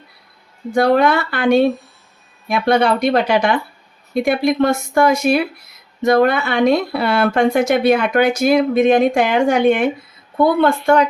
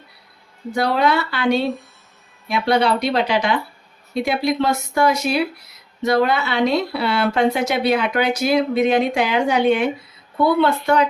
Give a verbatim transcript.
जवळा आणि हे आपला गावठी बटाटा, इथे आपली मस्त अशी जवळा आणि फणसाच्या बी हाटोळ्याची बिर्याणी तयार झाली आहे. खूप मस्त वाट